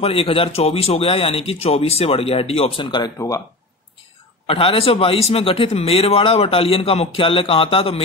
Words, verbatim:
पर एक हजार चौबीस हो गया, यानी कि चौबीस से बढ़ गया। डी ऑप्शन करेक्ट होगा। अठारह सौ बाईस में गठित मेरवाड़ा बटालियन का मुख्यालय कहां था? तो